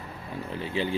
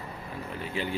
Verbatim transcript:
Yani öyle gel